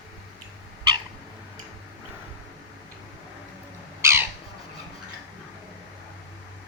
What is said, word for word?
(no speech)